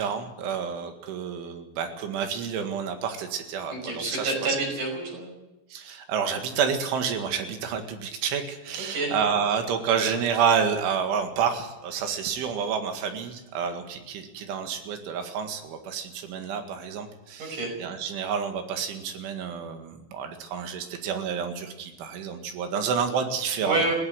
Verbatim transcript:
Parents, heu, que, bah, que ma vie, heu, mon appart et cetera OK, quoi, donc parce que ça tu ha c'est tu possible. habites vers où toi? Alors j'habite à l'étranger, moi j'habite en République tchèque, OK. heu, donc en général, heu, voilà, on part, ça c'est sûr, on va voir ma famille, heu, donc qui qui est qui est dans le sud-ouest de la France, on va passer une semaine là, par exemple et OK. en général, on va passer une semaine, heu, bon à l'étranger, cet été on est allé en Turquie, par exemple, tu vois? Dans un endroit Ouais, différent. ouais.